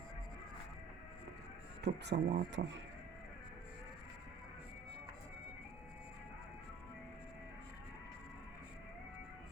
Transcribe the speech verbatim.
Тут